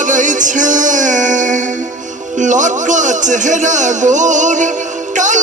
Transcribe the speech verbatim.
रही लौट चेहरा गोर